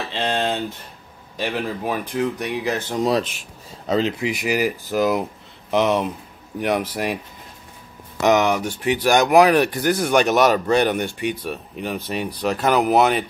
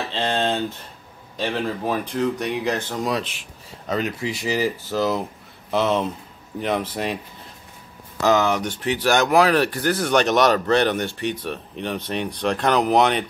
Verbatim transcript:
and Evan Reborn two. Thank you guys so much. I really appreciate it. So, um, you know what I'm saying? Uh, this pizza, I wanted to, because this is like a lot of bread on this pizza. You know what I'm saying? So I kind of wanted